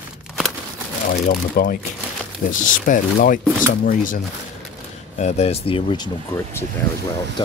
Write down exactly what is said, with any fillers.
that is on the bike. There's a spare light for some reason. Uh, there's the original grips in there as well. It